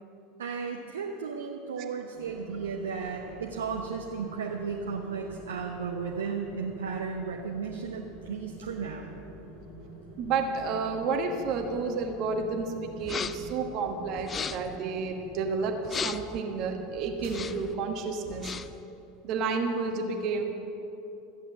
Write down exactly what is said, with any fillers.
I tend to lean towards the idea that it's all just incredibly complex algorithm and pattern recognition, at least for now. But uh, what if uh, those algorithms became so complex that they developed something uh, akin to consciousness? The line could become